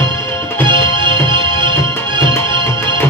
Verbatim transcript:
(no speech)